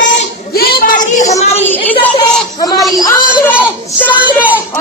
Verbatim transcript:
ये पार्टी हमारी इज्जत है, हमारी आन है, शान है।